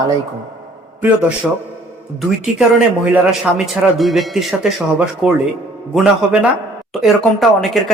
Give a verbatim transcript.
আলাইকুম। প্রিয় দর্শক, দুইটি কারণে মহিলারা স্বামী ছাড়া দুই ব্যক্তির সাথে সহবাস করলে গুনাহ হবে না? তো এরকমটা অনেকের